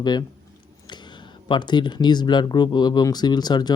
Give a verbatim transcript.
হবে। প্রার্থীর নিজ ব্লাড গ্রুপ এবং সিভিল সার্জন